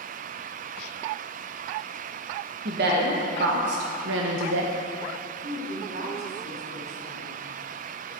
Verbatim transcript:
Ben August ran into that.